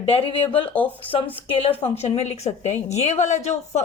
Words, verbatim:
डेरिवेबल of some scalar function में लिख सकते हैं। ये वाला जो